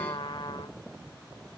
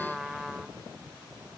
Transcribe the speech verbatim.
(no speech)